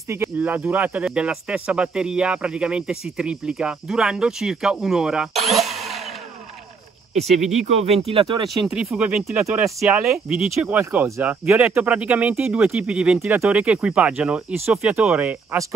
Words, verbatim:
la durata de della stessa batteria praticamente si triplica, durando circa un'ora. E se vi dico ventilatore centrifugo e ventilatore assiale, vi dice qualcosa? Vi ho detto praticamente i due tipi di ventilatori che equipaggiano il soffiatore a